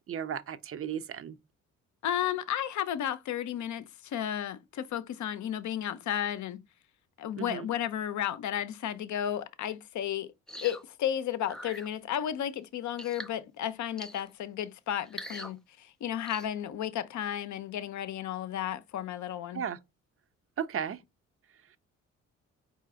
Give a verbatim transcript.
your ra activities in? Um, I have about thirty minutes to to focus on, you know, being outside and uh, what Mhm. whatever route that I decide to go. I'd say it stays at about thirty minutes. I would like it to be longer, but I find that that's a good spot between, you know, having wake up time and getting ready and all of that for my little one. Yeah. Okay.